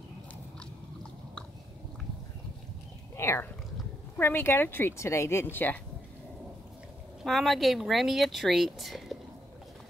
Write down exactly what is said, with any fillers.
There. Remy got a treat today, didn't you? Mama gave Remy a treat.